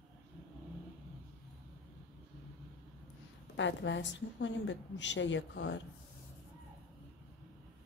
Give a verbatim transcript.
بعد وصل میکنیم به گوشه کار.